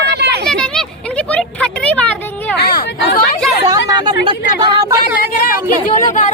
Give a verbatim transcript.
इनकी पूरी ठटरी मार देंगे।